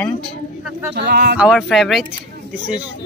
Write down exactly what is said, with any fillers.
And our favorite, this is